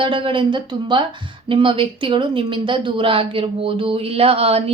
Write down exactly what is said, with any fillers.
ಒತ್ತಡಗಳಿಂದ ತುಂಬ ನಿಮ್ಮ ವ್ಯಕ್ತಿಗಳು ನಿಮ್ಮಿಂದ ದೂರ ಆಗಿರ್ಬೋದು, ಇಲ್ಲ